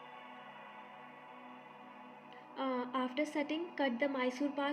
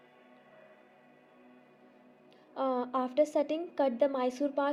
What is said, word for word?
Uh, after setting, cut the Mysore pak